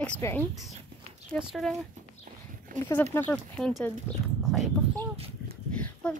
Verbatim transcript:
experience yesterday because I've never painted with clay before. But